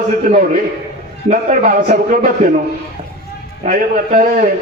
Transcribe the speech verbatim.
ನೋಡ್ರಿ ನಂತರ ಬಾಳ ಸಭೆಗಳು ಬರ್ತೇವೆ ನಾವು ಬರ್ತಾರೆ